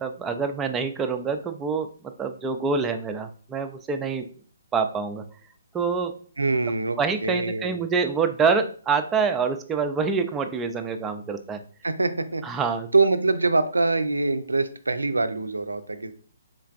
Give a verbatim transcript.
तब अगर मैं नहीं करूँगा तो वो मतलब जो गोल है मेरा, मैं उसे नहीं पा पाऊँगा। तो अब हुँ, वही ओके। कहीं न कहीं मुझे वो डर आता है और उसके बाद वही एक मोटिवेशन का काम करता है। हाँ, तो तो मतलब जब आपका ये इंटरेस्ट पहली बार लूज़ हो रहा होता है कि